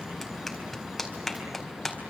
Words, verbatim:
(no speech)